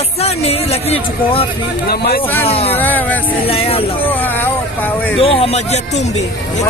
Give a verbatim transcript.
Sani lakini tuko wapi? Na Masani ni wewe, sila yala. Doha Majatumbi.